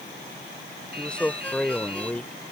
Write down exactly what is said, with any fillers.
He was so frail and weak.